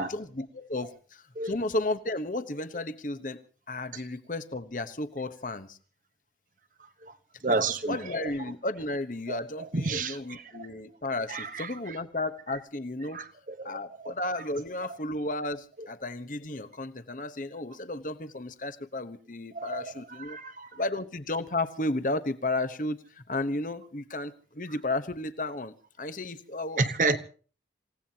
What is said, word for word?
just because of some some of them. What eventually kills them are the request of their so-called fans. That's Now, true. ordinarily, ordinarily, you are jumping, you know, with a parachute. Some people will not start asking, you know, uh, other your newer followers that are engaging your content and not saying, oh, instead of jumping from a skyscraper with a parachute, you know, why don't you jump halfway without a parachute, and you know you can use the parachute later on. And you say, if oh,